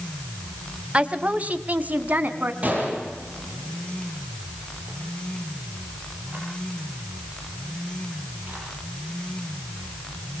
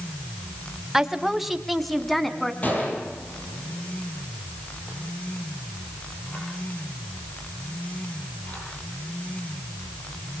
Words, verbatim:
I suppose she thinks you've done it for...